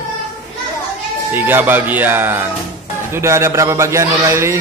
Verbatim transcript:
Tiga bagian. Itu udah ada berapa bagian Nur Laili?